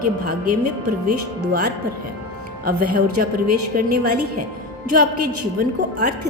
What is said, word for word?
के भाग्य में प्रवेश द्वार पर है। अब वह ऊर्जा प्रवेश करने वाली है जो आपके जीवन को अर्थ